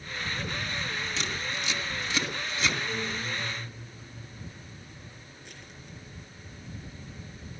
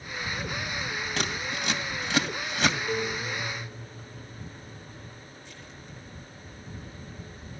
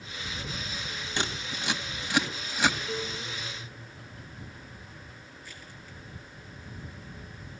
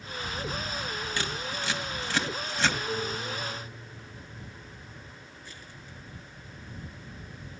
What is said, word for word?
(no speech)